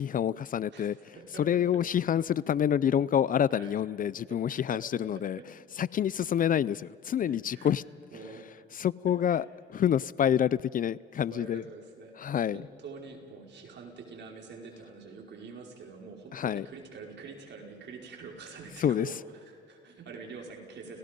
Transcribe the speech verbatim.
批判を重ねて、それを批判するための理論家を新たに読んで自分を批判してるので、先に進めないんですよ。常に自己否定、そこが負のスパイラル的な感じで、はい、本当にもう批判的な目線でって話はよく言いますけども、本当にクリティカルにクリティカルにクリティカルを重ねて、そうです。ある意味、りょうさんが形成